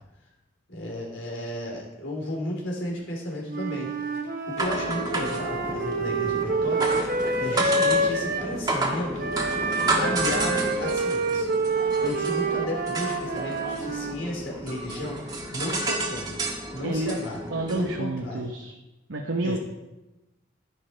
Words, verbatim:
É, é, eu vou muito nessa linha de pensamento também. O que eu acho muito legal, por exemplo, na igreja católica, é justamente esse pensamento aliado à ciência. Eu sou muito adepto desse pensamento de que ciência e religião não se opõem, não se amarram, não juntas. Mas caminho